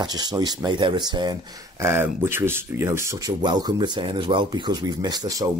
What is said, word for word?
Duchess Snoise made her return, um, which was, you know, such a welcome return as well, because we've missed her so